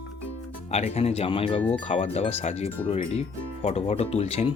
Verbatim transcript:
আর এখানে জামাইবাবুও খাবার দাবার সাজিয়ে পুরো রেডি, ফটো ফটো তুলছেন।